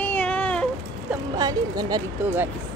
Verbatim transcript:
Ya, kembali bukan dari itu guys.